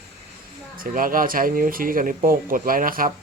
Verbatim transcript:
เสร็จแล้วก็ใช้นิ้วชี้กับนิ้วโป้งกดไว้นะครับ